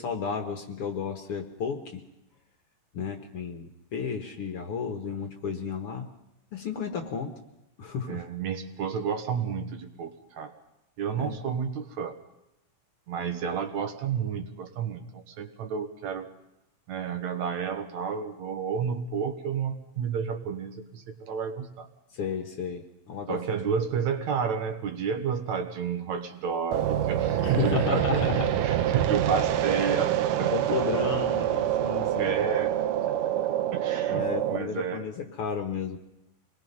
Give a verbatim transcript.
saudável, assim, que eu gosto é poke, né? Que vem peixe, arroz, vem um monte de coisinha lá. É cinquenta conto. É, minha esposa gosta muito de poke, cara. Eu não É. sou muito fã, mas ela gosta muito, gosta muito. Então sempre quando eu quero, né, agradar ela e tal, eu vou ou no poke ou numa comida japonesa que eu sei que ela vai gostar. Sei, sei. Ela Só que gosta é de. duas coisas caras, né? Podia gostar de um hot dog, de um, de um pastel, É podrão. Sim, sim. é, É, comida mas é, japonesa é caro mesmo.